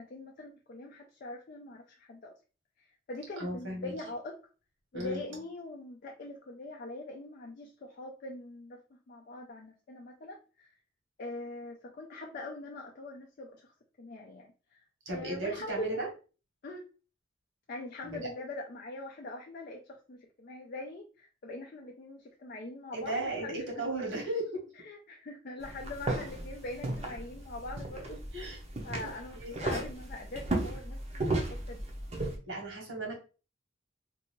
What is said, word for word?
سنتين مثلا في الكليه محدش يعرفني وما اعرفش حد اصلا، فدي كانت اه بالنسبه لي فاهمك. عائق امم مضايقني ومتقل الكليه عليا لاني ما عنديش صحاب نرفه مع بعض عن نفسنا مثلا. آه، فكنت حابه قوي ان انا اطور نفسي وابقى شخص اجتماعي يعني. طب آه، قدرتي والحمد تعملي ده؟ لله يعني الحمد بجد؟ لله بدأ معايا واحدة واحدة، لقيت شخص مش اجتماعي زيي فبقينا احنا الاتنين مش اجتماعيين مع ايه ده؟ بعض ايه ده؟ لحد ايه التطور ده؟ لحد ما احنا الاتنين بقينا اجتماعيين مع بعض برضه. فأنا مبسوطة قوي إن أنا قدرت أطور نفسي في الحتة دي. لا انا حاسه ان انا